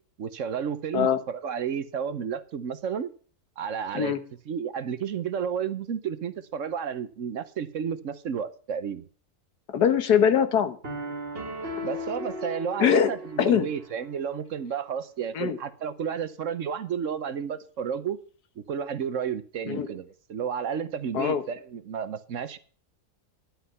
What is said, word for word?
وتشغلوا فيلم اه. تتفرجوا عليه سوا من اللابتوب مثلا، على على مم. في ابلكيشن كده اللي هو يظبط انتوا الاثنين تتفرجوا على نفس الفيلم في نفس الوقت تقريبا. بس مش هيبقى ليها طعم. بس هو بس اللي هو عايزها في البيت، فاهمني؟ اللي هو ممكن بقى خلاص يعني كل- مم. حتى لو كل واحد هيتفرج لوحده، اللي هو بعدين بقى تتفرجوا وكل واحد يقول رايه للتاني مم. وكده، بس اللي هو على الاقل انت في البيت اه. فاهم، ما ما اسمعش